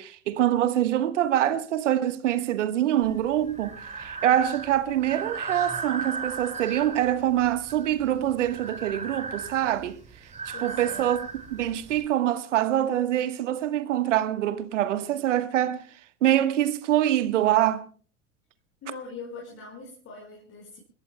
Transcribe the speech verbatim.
E quando você junta várias pessoas desconhecidas em um grupo, eu acho que a primeira reação que as pessoas teriam era formar subgrupos dentro daquele grupo, sabe? Tipo, pessoas que se identificam umas com as outras, e aí se você não encontrar um grupo para você, você vai ficar meio que excluído lá. Não, e eu vou te dar um spoiler desse